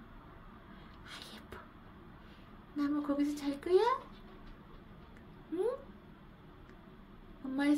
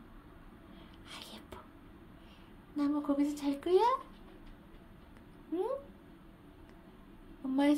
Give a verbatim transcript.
예뻐. 나무 거기서 잘 거야? 응? 엄마